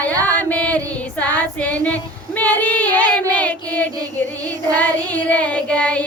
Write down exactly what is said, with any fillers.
आया मेरी सासे ने मेरी एम ए की डिग्री धरी रह गई।